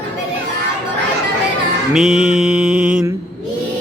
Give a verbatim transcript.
মিন